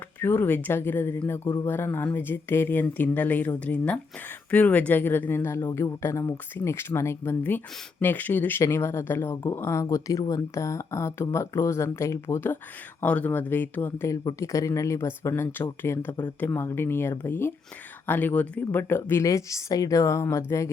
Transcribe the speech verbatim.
Pure veg ಆಗಿರೋದ್ರಿಂದ, ಗುರುವಾರ non vegetarian ತಿಂದಲೇ ಇರೋದ್ರಿಂದ ಪ್ಯೂರ್ ವೆಜ್ ಆಗಿರೋದ್ರಿಂದ ಅಲ್ಲಿ ಹೋಗಿ ಊಟನ ಮುಗಿಸಿ ನೆಕ್ಸ್ಟ್ ಮನೆಗೆ ಬಂದ್ವಿ. ನೆಕ್ಸ್ಟ್ ಇದು ಶನಿವಾರದ ಲಾಗು. ಗೊತ್ತಿರುವಂಥ ತುಂಬ ಕ್ಲೋಸ್ ಅಂತ ಹೇಳ್ಬೋದು, ಅವ್ರದ್ದು ಮದುವೆ ಇತ್ತು ಅಂತ ಹೇಳ್ಬಿಟ್ಟು ಕರಿನಳ್ಳಿ ಬಸವಣ್ಣನ ಚೌಟ್ರಿ ಅಂತ ಬರುತ್ತೆ, ಮಾಗಡಿ ನಿಯರ್ ಬೈ, ಅಲ್ಲಿಗೆ ಹೋದ್ವಿ. ಬಟ್ ವಿಲೇಜ್ ಸೈಡ್ ಮದುವೆ ಆಗಿ